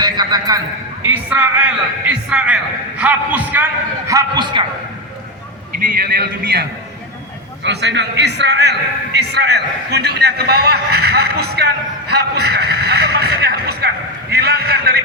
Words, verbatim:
Saya katakan Israel, Israel, hapuskan, hapuskan. Ini yel-yel dunia. Kalau saya bilang Israel, Israel, tunjuknya ke bawah, hapuskan, hapuskan. Apa maksudnya hapuskan? Hilangkan dari